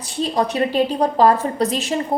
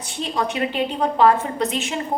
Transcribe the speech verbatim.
अच्छी ऑथोरिटेटिव और powerful position को